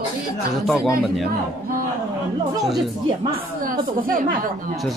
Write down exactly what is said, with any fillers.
这是道光本年的，这是。是啊，这是